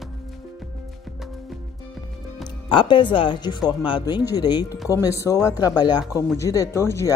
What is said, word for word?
Apesar de formado em Direito, começou a trabalhar como diretor de